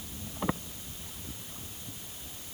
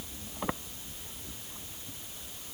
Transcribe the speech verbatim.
(no speech)